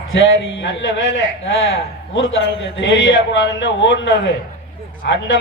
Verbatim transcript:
சரி நல்ல வேலை ஊருக்காரங்களுக்கு தெரிய கூடாதுன்னு ஓடுனது அந்த